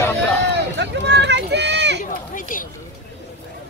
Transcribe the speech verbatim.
정규만 화이팅! 화이팅!